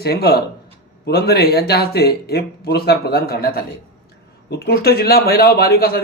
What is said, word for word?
सेंगर पुरंदरे यांच्या हस्ते हे पुरस्कार प्रदान करण्यात आले. उत्कृष्ट जिल्हा महिला व बालविकास